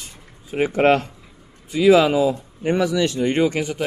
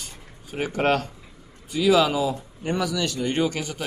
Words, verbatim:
それから次はあの年末年始の医療検査